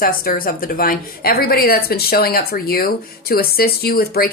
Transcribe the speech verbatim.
ancestors of the divine, everybody that's been showing up for you to assist you with breaking